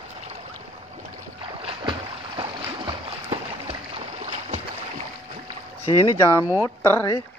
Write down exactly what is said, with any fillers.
Sini jangan muter ya.